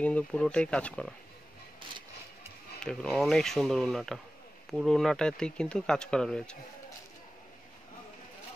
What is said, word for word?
কিন্তু পুরোটাই কাজ করা। দেখুন অনেক সুন্দর ওড়নাটা, পুরো ওড়নাটাতেই কিন্তু কাজ করা রয়েছে।